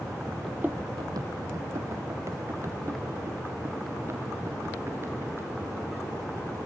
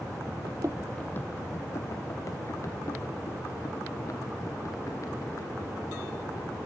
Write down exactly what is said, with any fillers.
(no speech)